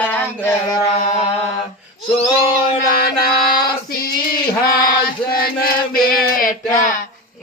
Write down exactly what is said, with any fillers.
સોનાના સિંહાસન બેઠા